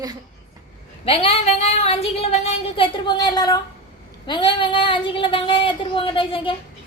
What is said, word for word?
வெங்காயம் வெங்காயம் அஞ்சு கிலோ வெங்காயம் இங்கே எடுத்துட்டு போங்க எல்லாரும். வெங்காயம் வெங்காயம் அஞ்சு கிலோ வெங்காயம் எடுத்துட்டு போங்க டைசனுக்கு.